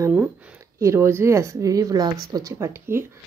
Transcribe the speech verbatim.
ఈరోజు ఎస్వివి వ్లాగ్స్కి వచ్చేపటికి